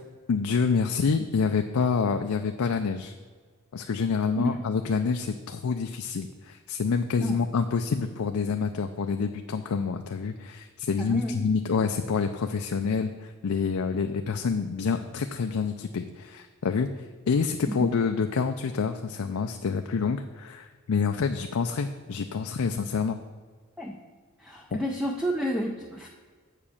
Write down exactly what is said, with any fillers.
Dieu merci, il n'y avait pas, il y avait pas la neige. Parce que généralement, avec la neige, c'est trop difficile. C'est même quasiment impossible pour des amateurs, pour des débutants comme moi. T'as vu? C'est Ah oui, limite, oui. limite. Ouais, c'est pour les professionnels, les, euh, les, les personnes bien, très, très bien équipées. T'as vu? Et c'était pour de, de quarante-huit heures, sincèrement. C'était la plus longue. Mais en fait, j'y penserai. J'y penserai, sincèrement. Ouais. Et bien surtout, le,